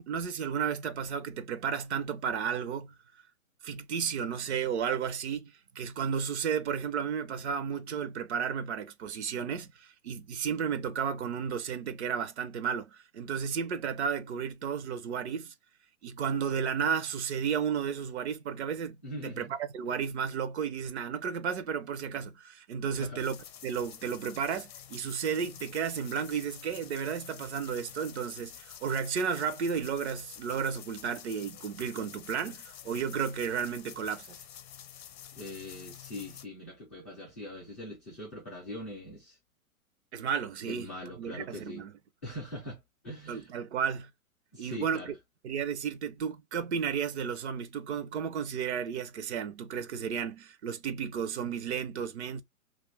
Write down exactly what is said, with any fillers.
No sé si alguna vez te ha pasado que te preparas tanto para algo ficticio, no sé, o algo así, que es cuando sucede, por ejemplo, a mí me pasaba mucho el prepararme para exposiciones y, y siempre me tocaba con un docente que era bastante malo. Entonces siempre trataba de cubrir todos los what ifs y cuando de la nada sucedía uno de esos what ifs, porque a veces te preparas el what if más loco y dices, nada, no creo que pase, pero por si acaso. Entonces te lo, te lo, te lo preparas y sucede y te quedas en blanco y dices, ¿qué? ¿De verdad está pasando esto? Entonces, o reaccionas rápido y logras, logras ocultarte y, y cumplir con tu plan, o yo creo que realmente colapsas. Eh, sí, sí, mira que puede pasar, sí, a veces el exceso de preparación es... Es malo, sí. Es malo, claro que sí. Malo. Tal, tal cual. Y sí, bueno, claro. que, quería decirte, ¿tú qué opinarías de los zombies? ¿Tú cómo, cómo considerarías que sean? ¿Tú crees que serían los típicos zombies lentos, mensos?